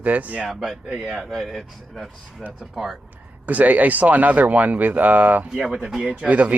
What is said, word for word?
This? Yeah, but uh, yeah, that, it's that's that's a part. Because I, I saw another one with uh. Yeah, with the V H S. With a V